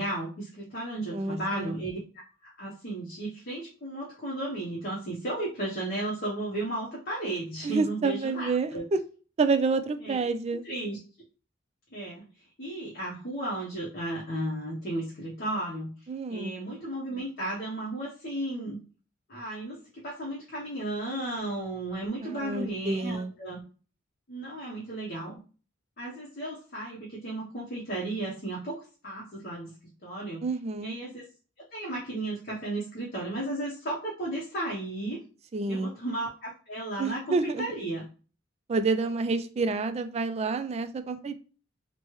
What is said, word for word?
real, o escritório onde eu Hum, trabalho, sim. ele tá, assim, de frente com um outro condomínio. Então, assim, se eu ir pra janela, eu só vou ver uma outra parede e não Só vejo vai ver nada. só vai ver o outro É muito prédio. triste. É. E a rua onde a a tem o escritório Hum. é muito movimentada, é uma rua, assim, ai, não se que passa muito caminhão, é muito Ah, barulhenta, ok. não é muito legal. Às vezes eu saio, porque tem uma confeitaria, assim, a poucos passos lá do escritório, e Uhum. aí, às vezes eu tenho a maquininha do café no escritório, mas às vezes só pra poder sair, eu vou Sim. tomar o café lá na confeitaria. Poder dar uma respirada, vai lá nessa confei